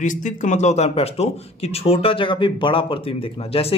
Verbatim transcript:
विस्तृत का मतलब होता है प्रश्नों कि छोटा जगह पे बड़ा प्रतिबिंब देखना। जैसे